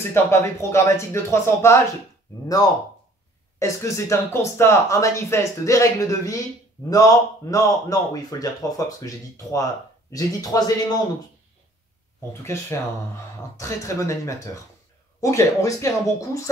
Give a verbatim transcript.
C'est un pavé programmatique de trois cents pages? Non. Est-ce que c'est un constat, un manifeste des règles de vie? Non, non, non. Oui, il faut le dire trois fois parce que j'ai dit trois, j'ai dit trois éléments. Donc, en tout cas, je fais un, un très très bon animateur. Ok, on respire un bon coup.